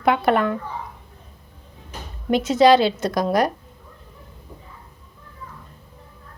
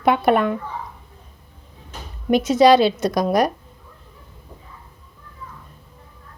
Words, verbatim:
பார்க்கலாம். Mixie jar எடுத்துக்கோங்க.